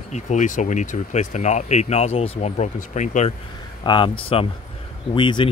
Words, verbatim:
equally, so we need to replace the no eight nozzles, one broken sprinkler, um, some weeds in